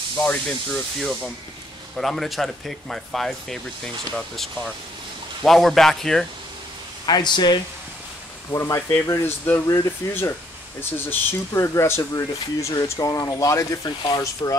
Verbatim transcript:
I've already been through a few of them, but I'm going to try to pick my five favorite things about this car. While we're back here, I'd say one of my favorite is the rear diffuser. This is a super aggressive rear diffuser. It's going on a lot of different cars for us.